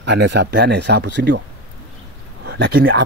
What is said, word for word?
anaweza peana hesabu, si ndio? Lakini